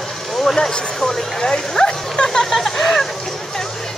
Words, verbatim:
Oh look, she's calling you over.